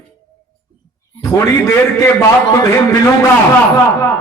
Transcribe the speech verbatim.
थोड़ी देर के बाद तुम्हें मिलूंगा।